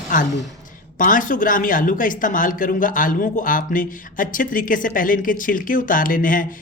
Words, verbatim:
आलू, पाँच सौ ग्राम ही आलू का इस्तेमाल करूंगा। आलूओं को आपने अच्छे तरीके से पहले इनके छिलके उतार लेने हैं।